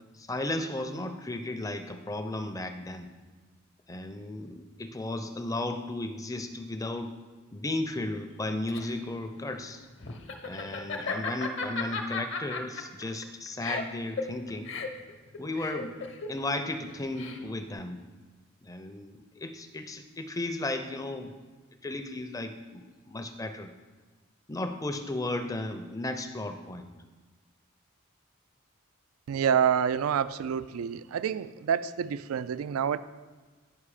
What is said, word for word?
Silence was not treated like a problem back then, and it was allowed to exist without being filled by music or cuts. And, and when and when characters just sat there thinking, we were invited to think with them. And it's it's it feels like, you know, it really feels like much better, not pushed toward the next plot point. Yeah, you know, absolutely. I think that's the difference. I think now